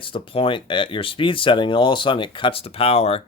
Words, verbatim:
the point at your speed setting, and all of a sudden it cuts the power